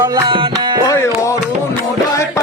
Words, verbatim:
ওই অরুণ